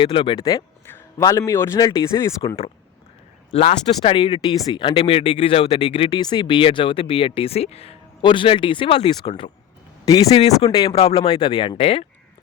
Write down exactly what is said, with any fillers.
చేతిలో పెడితే వాళ్ళు మీ ఒరిజినల్ టీసీ తీసుకుంటారు. లాస్ట్ స్టడీడ్ టీసీ అంటే మీరు డిగ్రీ చదివితే డిగ్రీ టీసీ, బీఎడ్ చదివితే బీఎడ్ టీసీ, ఒరిజినల్ టీసీ వాళ్ళు తీసుకుంటారు. టీసీ తీసుకుంటే ఏం ప్రాబ్లం అవుతుంది అంటే